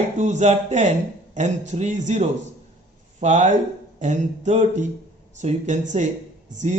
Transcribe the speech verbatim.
twos are ten and three zeros, five and thirty. So you can say zero.